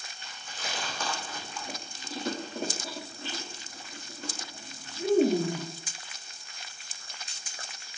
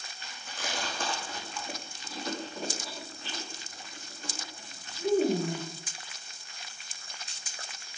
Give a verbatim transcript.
Hmm.